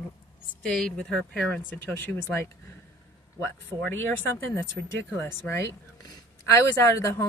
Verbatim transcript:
stayed with her parents until she was like, what, forty or something? That's ridiculous, right? I was out of the home